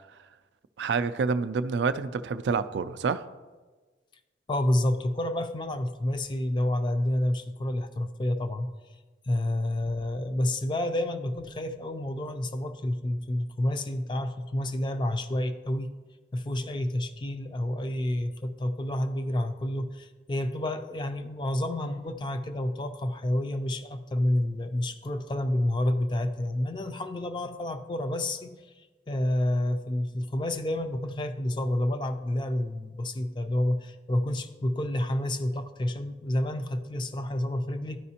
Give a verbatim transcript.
حاجة كده من ضمن هواياتك، انت بتحب تلعب كورة صح؟ اه بالظبط، الكرة بقى في الملعب الخماسي لو على قدنا، ده مش الكرة الاحترافية طبعا. آه بس بقى دايما بكون خايف قوي موضوع الإصابات في في في الخماسي. أنت عارف الخماسي لعبة عشوائي قوي، ما فيهوش أي تشكيل أو أي خطة، وكل واحد بيجري على كله. هي بتبقى يعني معظمها متعة كده وطاقة وحيوية، مش أكتر من ال... مش كرة قدم بالمهارات بتاعتها يعني. مع إن أنا الحمد لله بعرف ألعب كورة، بس آه في ال- في الخماسي دايما بكون خايف من الإصابة. لو بلعب اللعب البسيط ده اللي هو ما بكونش بكل حماسي وطاقتي، عشان زمان خدت لي الصراحة إصابة في رجلي.